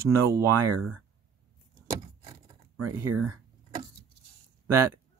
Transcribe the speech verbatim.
no wire right here. That